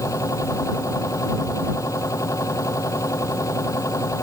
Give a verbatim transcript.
(no speech)